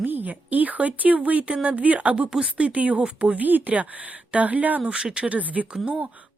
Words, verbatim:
і хотів вийти на двір, аби пустити його в повітря, та, глянувши через вікно,